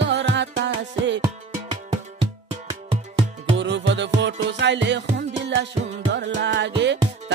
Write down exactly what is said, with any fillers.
রাতাসে Gurupada photo চাইলে এখন দিলা সুন্দর লাগে।